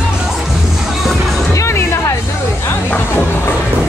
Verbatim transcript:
You don't even know how to do it. I don't even know how to do it.